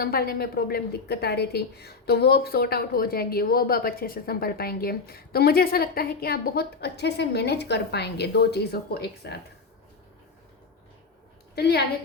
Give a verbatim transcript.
संभालने में प्रॉब्लम दिक्कत आ रही थी, तो वो अब सॉर्ट आउट हो जाएगी, वो अब आप अच्छे से संभाल पाएंगे। तो मुझे ऐसा लगता है कि आप बहुत अच्छे से मैनेज कर पाएंगे दो चीज़ों को एक साथ। चलिए आगे